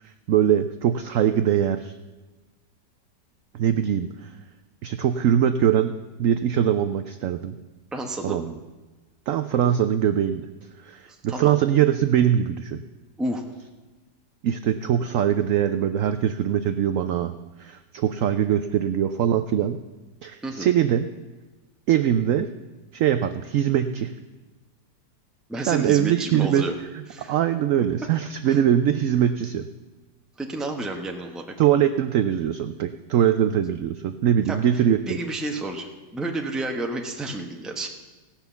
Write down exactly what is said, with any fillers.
Böyle çok saygıdeğer, ne bileyim, işte çok hürmet gören bir iş adamı olmak isterdim. Fransa'da Tamam mı? mı? Tam Fransa'nın göbeğinde. Ve Tamam. Fransa'nın yarısı benim gibi düşün. Uh. İşte çok saygıdeğer, böyle herkes hürmet ediyor bana. Çok saygı gösteriliyor falan filan. Hı hı. Seni de evimde şey yapardım, hizmetçi. Ben Sen senin evimde hizmetçi mi hizmet... olacağım? Aynen öyle. Sen benim evimde hizmetçisin. Peki ne yapacağım genel olarak? Tuvaletleri temizliyorsun. Tek tuvaletleri temizliyorsun. Ne bileyim, Ya, getiriyor. peki bir şey soracağım. Böyle bir rüya görmek ister miydin gerçi?